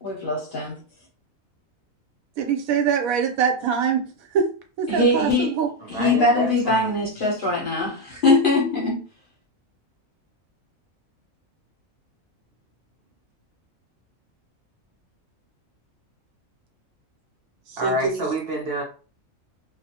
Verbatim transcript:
We've lost him. Did he say that right at that time? Is that he, possible? He, he better be banging his chest right now. All right, so we've been doing